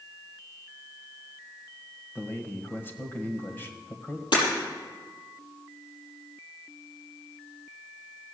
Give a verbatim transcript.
The lady, who had spoken English, approached